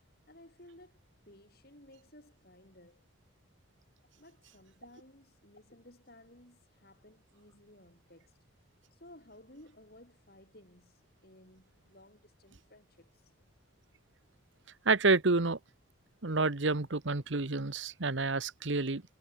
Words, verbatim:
And I feel that patience makes us kinder. But sometimes misunderstandings happen easily on text. So, how do you avoid fightings in long distance friendships? I try to, you know, not jump to conclusions and I ask clearly